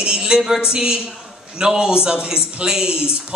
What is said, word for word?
Liberty knows of his plays.